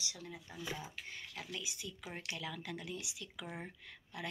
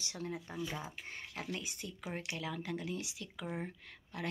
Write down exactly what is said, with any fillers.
na natanggap. At may sticker. Kailangan tanggalin yung sticker para